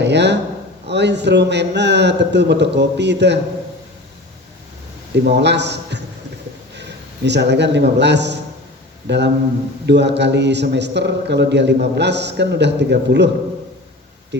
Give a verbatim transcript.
ya. Oh instrumennya tentu fotokopi itu lima belas misalnya kan lima belas dalam dua kali semester, kalau dia lima belas kan udah tiga puluh